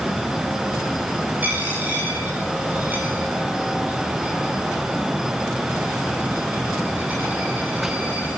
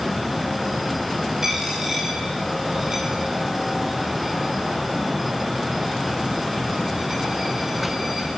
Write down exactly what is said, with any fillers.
(no speech)